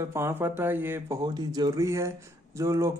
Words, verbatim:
पाना पड़ता है, ये बहुत ही जरूरी है। जो लोग